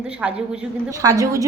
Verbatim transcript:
কিন্তু সাজুগুজু কিন্তু সাজুগুজু